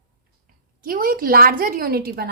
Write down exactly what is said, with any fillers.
कि वो एक लार्जर यूनिटी बना